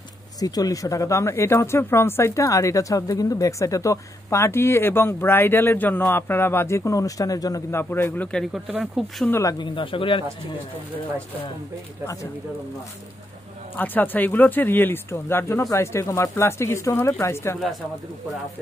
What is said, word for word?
ছিচল্লিশশো টাকা। তো আমরা এটা হচ্ছে ফ্রন্ট সাইডটা, আর এটা ছাড়তে কিন্তু ব্যাক সাইডটা। তো পার্টি এবং ব্রাইডালের জন্য আপনারা বা যে কোনো অনুষ্ঠানের জন্য কিন্তু আপুরা এগুলো ক্যারি করতে পারেন, খুব সুন্দর লাগবে কিন্তু আশা করি। আর আচ্ছা আচ্ছা, এগুলো হচ্ছে রিয়েল স্টোন, যার জন্য প্রাইসটা এরকম, আর প্লাস্টিক স্টোন হলে প্রাইসটা